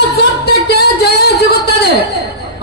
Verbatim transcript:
ಜೊತೆಗೆ ಜಯ ಸಿಗುತ್ತದೆ.